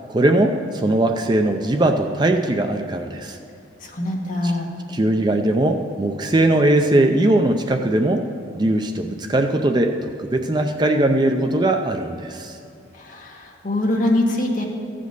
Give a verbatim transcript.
これもその惑星の磁場と大気があるからです。そうなんだ。地球以外でも木星の衛星イオの近くでも粒子とぶつかることで特別な光が見えることがあるんです。オーロラについて